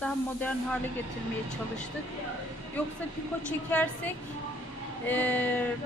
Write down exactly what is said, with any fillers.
daha modern hale getirmeye çalıştık. Yoksa piko çekersek e,